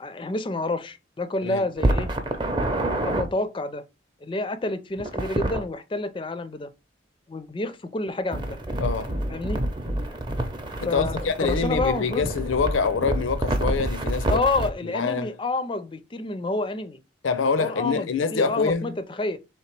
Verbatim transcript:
احنا لسه ما نعرفش ده كلها مم. زي ايه. متوقع ده، اللي هي قتلت في ناس كتير جدا واحتلت العالم بده، وبيخفوا كل حاجه عندها. اه فاهمني؟ ف انت قصدك يعني فبس انا الانمي بقى بي- المفروض بيجسد الواقع او قريب من الواقع شويه، ان في ناس بتعيش اه في الانمي العالم. اعمق بكتير من ما هو انمي. طب هقول لك، حوار الن- اعمق الناس دي بكتير، اعمق ما انت اقوياء؟ تتخيل.